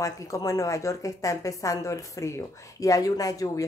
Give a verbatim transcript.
Aquí como en Nueva York está empezando el frío y hay una lluvia.